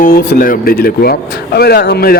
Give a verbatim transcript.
Live അപ്ഡേറ്റിലേക്ക് പോവാം. അവർ നമ്മൾ